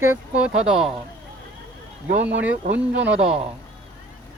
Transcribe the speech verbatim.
깨끗하다. 영혼이 온전하다.